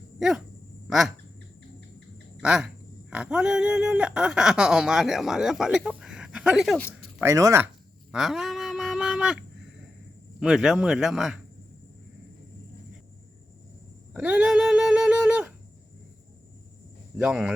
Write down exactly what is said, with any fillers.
เร็วมามาหาพ่อเร็วเร็วเร็วเร็วเอามาเร็วมาเร็วมาเร็วมาเร็วไปโน้นอ่ะมามามามามามืดแล้วมืดแล้วมาเร็วเร็วเร็วเร็วเร็วเร็วย่อง